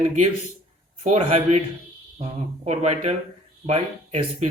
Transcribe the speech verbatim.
and gives four hybrid uh, orbital by sp